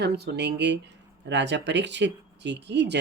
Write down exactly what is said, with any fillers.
हम सुनेंगे राजा परीक्षित जी की जय।